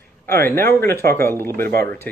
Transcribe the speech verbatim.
All right, now we're going to talk a little bit about rotation.